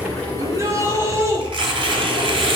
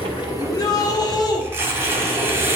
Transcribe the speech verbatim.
No!